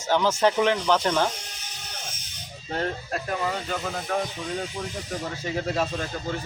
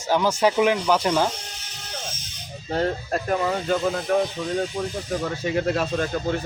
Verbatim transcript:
আমার সাকুলেন্ট বাঁচে না। একটা মানুষ যখন একটা শরীরের পরিচর্যা করে সেক্ষেত্রে গাছের একটা পরিচর্যা